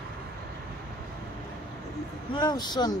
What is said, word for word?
Lotion.